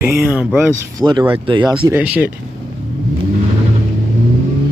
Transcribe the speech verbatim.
Damn, bro, it's flooded right there. Y'all see that shit?